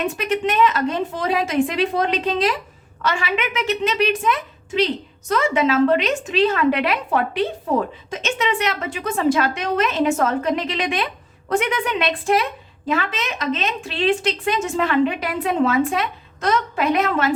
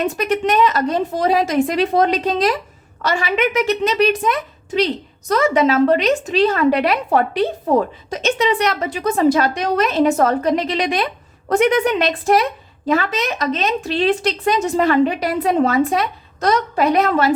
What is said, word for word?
Tense पे कितने हैं, अगेन फोर हैं तो इसे भी फोर लिखेंगे, और हंड्रेड पे कितने बीट्स हैं, three, so the number is three hundred forty four. तो इस तरह से आप बच्चों को समझाते हुए इन्हें सॉल्व करने के लिए दें। उसी तरह से नेक्स्ट है, यहाँ पे अगेन थ्री स्टिक्स हैं जिसमें हंड्रेड टेंस एंड वंस हैं, तो पहले हम वन